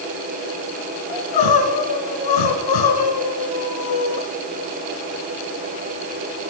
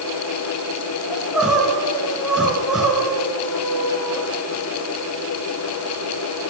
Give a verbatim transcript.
(no speech)